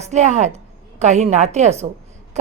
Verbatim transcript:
असले आहात, काही नाते असो,